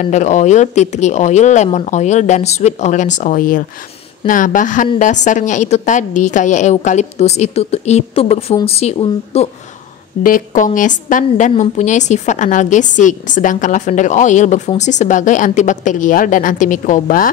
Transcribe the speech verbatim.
lavender oil, tea tree oil, lemon oil, dan sweet orange oil. Nah, bahan dasarnya itu tadi kayak eukaliptus itu itu berfungsi untuk dekongestan dan mempunyai sifat analgesik, sedangkan lavender oil berfungsi sebagai antibakterial dan antimikroba